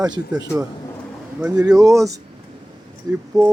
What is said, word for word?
Бачите, що ваніліоз і по